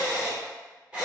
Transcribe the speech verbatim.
(no speech)